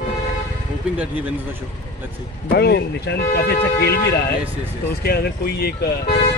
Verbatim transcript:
Hoping that he wins the show. Let's see. Nishant काफी अच्छा खेल भी रहा है, yes, yes, yes. तो उसके अगर कोई एक